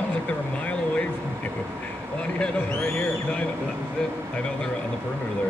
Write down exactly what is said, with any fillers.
Sounds like they're a mile away from you. Well, yeah, no, they're right here. No, I know, I know they're on the perimeter there.